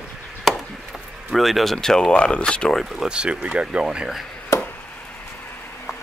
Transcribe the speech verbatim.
Really doesn't tell a lot of the story, but let's see what we got going here.